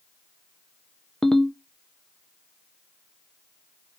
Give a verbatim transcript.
(no speech)